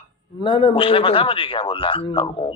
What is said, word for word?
ना ना उसने पता मुझे क्या बोला,